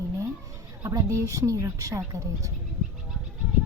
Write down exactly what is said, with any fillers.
આપણા દેશની રક્ષા કરે છે.